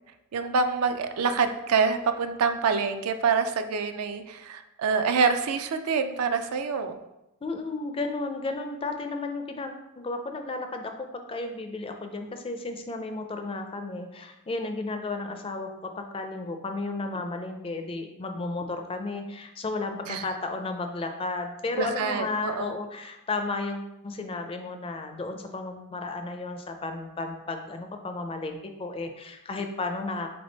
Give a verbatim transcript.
'Yung bang maglakad ka papuntang palengke para sa gayon ay, ah, ehersisyo din para sa'yo. Mm, gano'n, gano'n dati naman 'yung ginagawa ko naglalakad ako pagka 'yung bibili ako diyan kasi since nga may motor nga kami, ngayon ang ginagawa ng asawa ko kapagka Linggo kami 'yung namamalengke, eh, di magmomotor kami. So, walang pagkakataon na maglakad. Pero alam mo Lakad, ha, oo. oo, tama 'yung sinabi mo na doon sa pamamaraan na 'yun sa pam pam pag ano ko pamamalengke ko, eh, kahit paano na